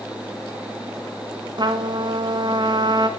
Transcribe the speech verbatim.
Uh,